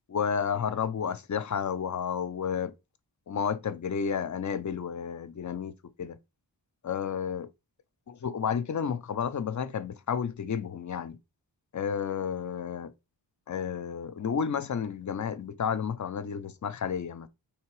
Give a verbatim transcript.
وهربوا أسلحة وه... و... ومواد تفجيرية، قنابل وديناميت وكده. آه، وبعد كده المخابرات البريطانية كانت بتحاول تجيبهم يعني. آه، آه، نقول مثلا الجماعة بتاع اللي هم كانوا نادي اللي اسمها خلية مثلا.